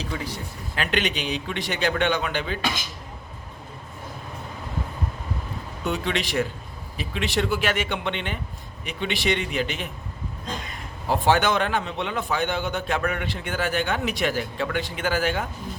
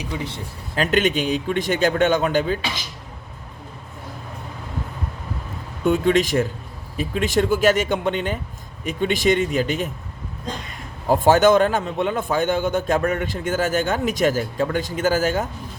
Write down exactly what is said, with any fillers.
Equity share entry लिखेंगे equity share capital account debit to equity share. Equity share को क्या दिया company ने, इक्विटी शेयर ही दिया, ठीक है। और फायदा हो रहा है ना, मैं बोला ना फायदा होगा तो कैपिटल रिडक्शन किधर आ जाएगा, नीचे आ जाएगा। कैपिटल रिडक्शन किधर आ जाएगा,